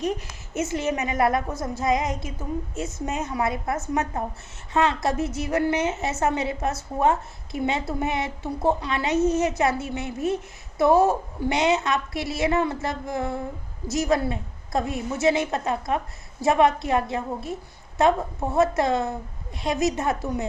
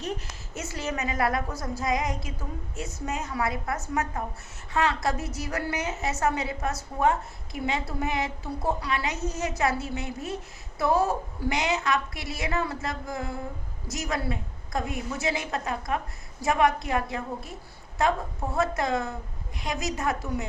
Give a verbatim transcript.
इसलिए मैंने लाला को समझाया है कि तुम इसमें हमारे पास मत आओ। हाँ, कभी जीवन में ऐसा मेरे पास हुआ कि मैं तुम्हें तुमको आना ही है चांदी में भी, तो मैं आपके लिए ना मतलब जीवन में कभी, मुझे नहीं पता कब, जब आपकी आज्ञा होगी तब बहुत हैवी धातु में